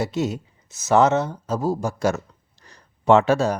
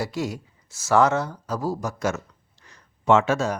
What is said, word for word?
ಲೇಖಕಿ ಸಾರಾ ಅಬು ಬಕ್ಕರ್. ಪಾಠದ